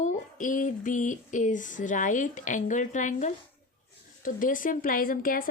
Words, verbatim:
O A B is right angle triangle. तो this implies हम कह